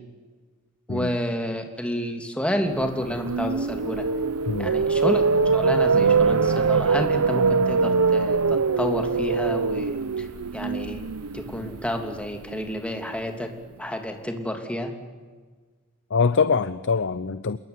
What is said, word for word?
إمم. والسؤال برضه اللي أنا كنت عاوز أسأله لك، يعني شغل شغلانة زي شغلانة الصيدلة، هل أنت ممكن تقدر ت تتطوّر فيها ويعني تكون تاخده زي career لباقي حياتك، حاجة تكبر فيها؟ آه طبعًا، طبعًا. أنت